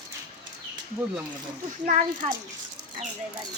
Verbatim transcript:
বুঝলাম না। নারী খালি আমি যাই বাড়ি।